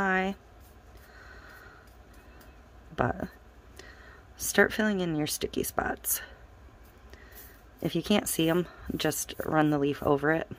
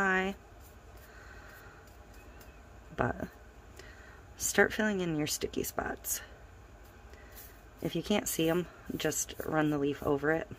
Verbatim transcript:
but start filling in your sticky spots. If you can't see them, just run the leaf over it.